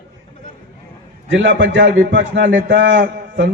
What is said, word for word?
જિલ્લા પંચાયત વિપક્ષના નેતા